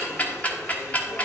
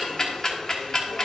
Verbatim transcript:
(no speech)